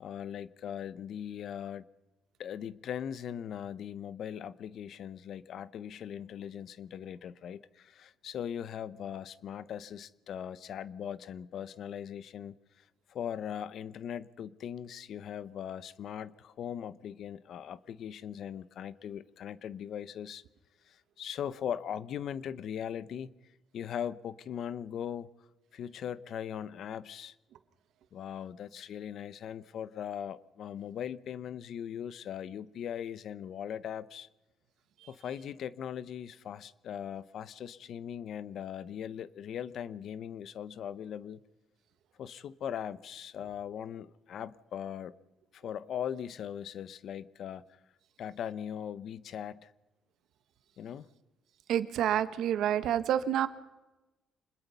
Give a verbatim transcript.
uh, like uh, the uh, t- the trends in uh, the mobile applications like artificial intelligence integrated, right? So you have uh, smart assist uh, chatbots and personalization for uh, internet to things. You have uh, smart home applica- uh, applications and connected connected devices. So for augmented reality, you have Pokemon Go, future try on apps. Wow, that's really nice. And for uh, uh, mobile payments, you use uh, U P Is and wallet apps. For five G technology, is fast, uh, faster streaming and uh, real real time gaming is also available. For super apps, uh, one app uh, for all the services like uh, Tata Neo, WeChat, you know. Exactly right. As of now,